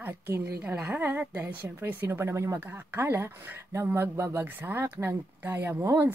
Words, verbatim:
At kinilig ang lahat dahil syempre sino ba naman yung mag-aakala na magbabagsak ng diamonds